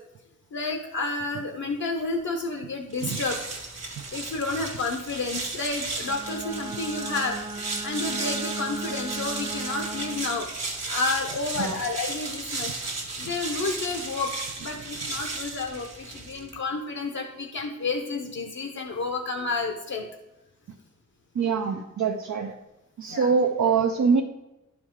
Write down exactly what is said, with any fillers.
Like our mental health also will get disturbed if you don't have confidence. Like doctors say something you have and they break the confidence. Oh, we cannot live now. Or oh, I'll, I'll live this much. They lose their hope, but we should not lose our hope. We should gain confidence that we can face this disease and overcome our strength. Yeah, that's right. Yeah. So, uh, swimming